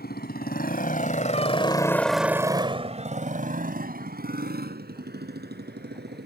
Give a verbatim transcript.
(no speech)